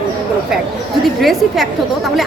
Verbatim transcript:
কোনো ফ্যাক্ট। যদি ড্রেসই ফ্যাক্ট হতো তাহলে